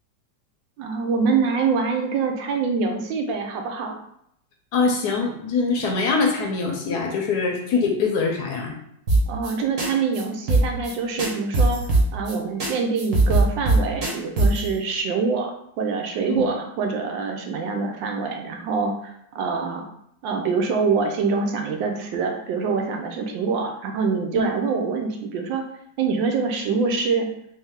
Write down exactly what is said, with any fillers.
啊，我们来玩一个猜谜游戏呗，好不好？哦，行，这什么样的猜谜游戏啊？就是具体规则是啥样？哦，这个猜谜游戏大概就是，比如说，啊，我们限定一个范围，比如说是食物或者水果或者什么样的范围，然后，呃呃，比如说我心中想一个词，比如说我想的是苹果，然后你就来问我问题，比如说，哎，你说这个食物是